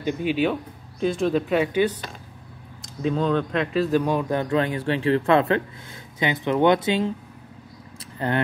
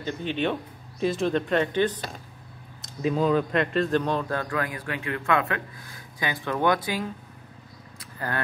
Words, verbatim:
the video. Please do the practice. The more we practice, the more the drawing is going to be perfect. Thanks for watching. And